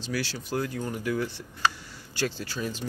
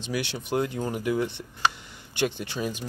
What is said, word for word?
Transmission fluid, you want to do it, check the transmission.